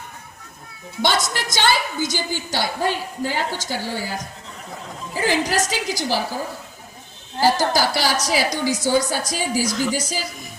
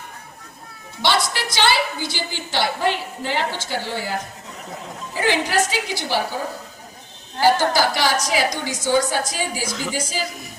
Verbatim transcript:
বাঁচতে চাই বিজেপির তাই। ভাই নয়া কুছ কর লো यार, একটু ইন্টারেস্টিং কিছু বার করো। এত টাকা আছে, এত রিসোর্স আছে, দেশ বিদেশের